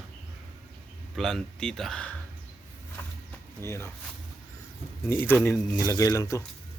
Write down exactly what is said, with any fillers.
plantita. Yan o. Ito nilagay lang to.